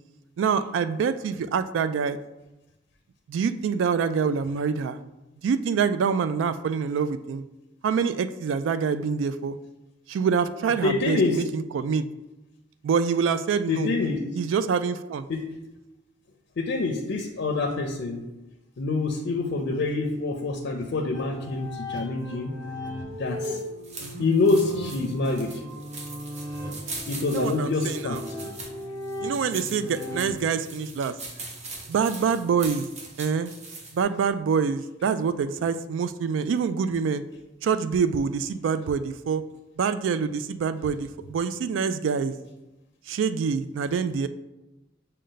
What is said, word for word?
Now, I bet you if you ask that guy, do you think that other guy would have married her? Do you think that that woman would not have fallen in love with him? How many exes has that guy been there for? She would have tried her The thing best to make is, him commit, but he will have said the thing no. is, He's just having fun. the, the thing is, this other person knows even from the very one first time before the man came to challenge him that he knows she is married. It was That's an what I'm obvious saying now. fact. You know when they say gu- nice guys finish last, bad bad boys, eh? Bad bad boys. That's what excites most women, even good women. Church babe, oh, they see bad boy they fall. Bad girl, oh, they see bad boy they fall. But you see nice guys, shaggy. Now then they